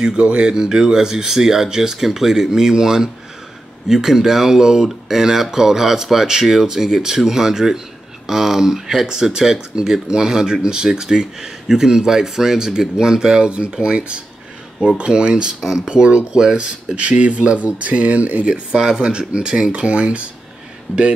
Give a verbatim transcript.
you go ahead and do. As you see, I just completed me one. You can download an app called Hotspot Shields and get two hundred. Um, Hexatext and get one hundred sixty. You can invite friends and get one thousand points or coins. Um, Portal Quest, achieve level ten and get five hundred ten coins. Data